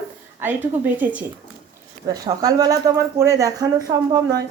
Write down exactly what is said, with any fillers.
আর এটুকু বেঁচেছে। এবার সকালবেলা তো আমার করে দেখানো সম্ভব নয়,